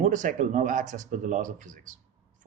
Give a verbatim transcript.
motorcycle now acts as per the laws of physics.